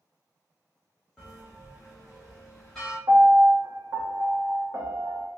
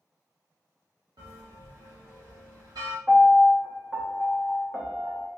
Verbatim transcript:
(no speech)